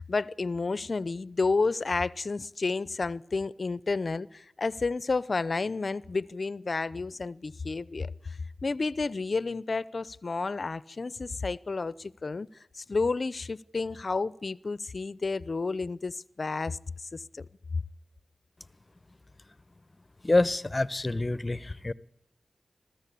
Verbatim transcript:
But emotionally, those actions change something internal, a sense of alignment between values and behavior. Maybe the real impact of small actions is psychological, slowly shifting how people see their role in this vast system. Yes, absolutely.